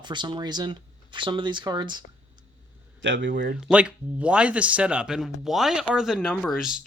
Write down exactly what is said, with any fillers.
for some reason for some of these cards. That'd be weird. Like, why the setup? And why are the numbers